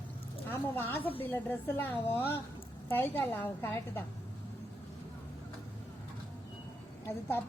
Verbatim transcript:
ஆமாம் வாசப்படியில் ட்ரெஸ் எல்லாம் ஆகும், கை கால் ஆகும். கரெக்டு தான், அது தப்பு.